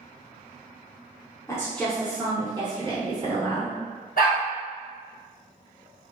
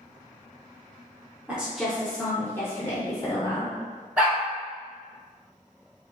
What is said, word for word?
That's just a song of yesterday, he said aloud.